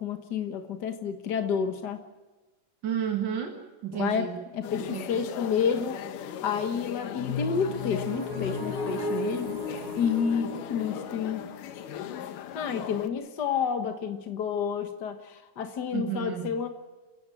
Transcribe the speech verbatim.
como aqui acontece, de criadouro, sabe? Uhum. Lá é, é peixe fresco mesmo. Aí lá, e tem muito peixe, muito peixe, muito peixe mesmo. E tem. Ah, e tem maniçoba que a gente gosta. Assim, no uhum. final de semana.